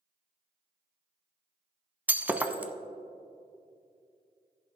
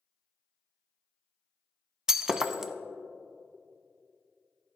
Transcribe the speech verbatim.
(no speech)